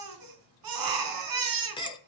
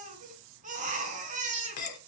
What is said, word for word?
(no speech)